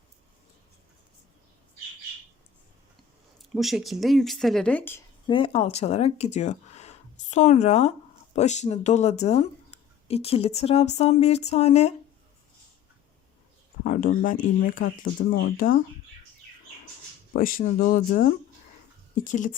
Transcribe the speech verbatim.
Bu şekilde yükselerek ve alçalarak gidiyor. Sonra başını doladım. İkili trabzan bir tane. Pardon, ben ilmek atladım orada. Başını doladım. İkili